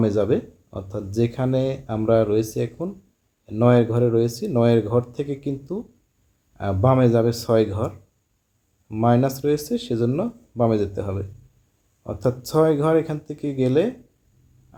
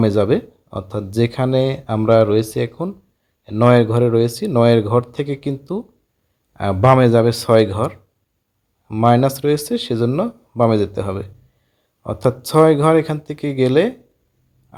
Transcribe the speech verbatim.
কমে যাবে, অর্থাৎ যেখানে আমরা রয়েছি এখন নয়ের ঘরে রয়েছি, নয়ের ঘর থেকে কিন্তু বামে যাবে ছয় ঘর, মাইনাস রয়েছে সেজন্য বামে যেতে হবে, অর্থাৎ ছয় ঘর এখান থেকে গেলে